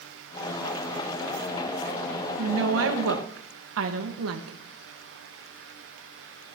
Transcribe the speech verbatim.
No, I won't. I don't like it.